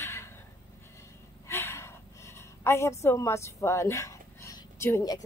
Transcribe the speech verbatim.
I have so much fun doing exercise.